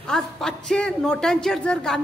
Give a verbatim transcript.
आज पाचशे नोटांचेर जर गांधी